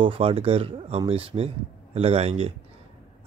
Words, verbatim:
वो फाड़ कर हम इसमें लगाएंगे।